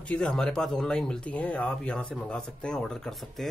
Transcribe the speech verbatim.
चीजें हमारे पास ऑनलाइन मिलती हैं, आप यहाँ से मंगा सकते हैं, ऑर्डर कर सकते हैं।